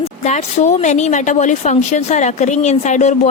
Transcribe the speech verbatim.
that so many metabolic functions are occurring inside our body.